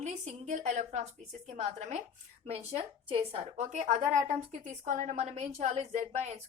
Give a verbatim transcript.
Only single electron species కి మాత్రమే mention చేశారు. ఓకే, అదర్ ఆటమ్స్ కి తీసుకోవాలంటే మనం ఏం చేయాలి, జెడ్ బై ఎన్